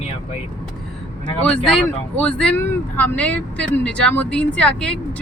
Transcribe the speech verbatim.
भाई। उस दिन उस दिन हमने फिर निजामुद्दीन से आके